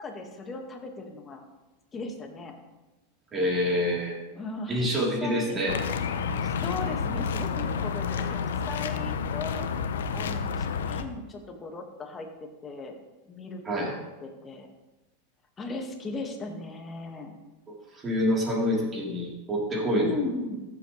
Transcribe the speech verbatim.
中でそれを食べてるのが好きでしたね。えうん、ー、印象的実です際、ね。そうですね、すごくよく覚えてます。野菜と、あの、チキンちょっとゴロッと入ってて、ミルク入っはい。てて、あれ好きでしたね。冬の寒い時にもってこういのん。